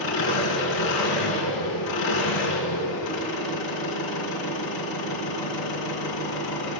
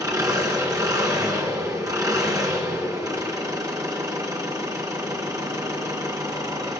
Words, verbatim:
(no speech)